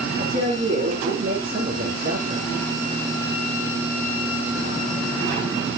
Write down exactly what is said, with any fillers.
I tell you, it, it makes some of us suffer.